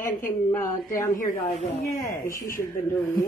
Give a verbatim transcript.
And came uh, down here to uh, yeah. She should have been doing